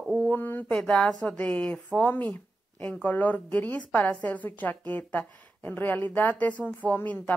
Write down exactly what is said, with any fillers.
un pedazo de foamy en color gris para hacer su chaqueta. En realidad es un foamy